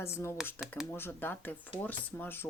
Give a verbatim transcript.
Знову ж таки, може дати форс-мажор.